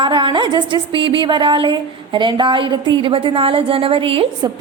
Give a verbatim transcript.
ആരാണ് justice P B Varale? രണ്ടായിരത്തി ഇരുപത്തിനാല് ജനുവരിയിൽ